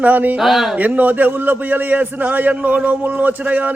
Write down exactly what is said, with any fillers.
ఎన్నో దేవుళ్ళ పుయ్యలు వేసినా ఎన్నో నోములు నోచిన గాని